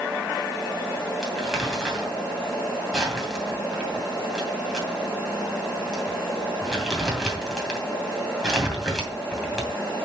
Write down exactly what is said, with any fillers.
(no speech)